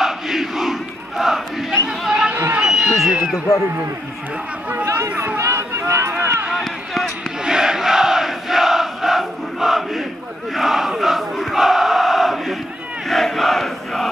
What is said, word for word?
Później do baru nie mówisz, nie? Piękna jest jazda z kurwami, jazda z kurwami, piękna jest jazda.